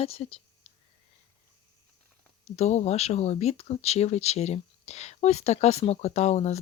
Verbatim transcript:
до вашого обіду чи вечері. Ось така смакота у нас